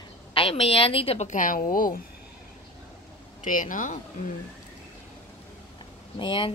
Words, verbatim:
ai mày ăn đi tập cào, chuyện nó, mày ăn